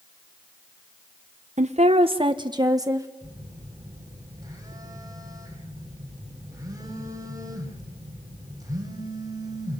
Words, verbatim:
And Pharaoh said to Joseph,